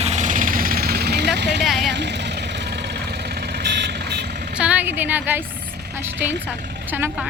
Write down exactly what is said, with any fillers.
End of the day I am ಚೆನ್ನಾಗಿದ್ದೀನಾ guys? ಅಷ್ಟೇನು ಸಾಕು, ಚೆನ್ನಾಗಿ ಕಾಣ